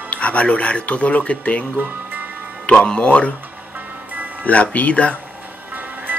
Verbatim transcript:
a valorar todo lo que tengo, tu amor, la vida,